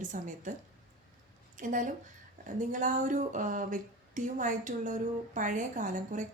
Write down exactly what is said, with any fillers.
സമയത്ത്. എന്തായാലും നിങ്ങൾ ആ ഒരു വ്യക്തിയുമായിട്ടുള്ളൊരു പഴയ കാലം, കുറേ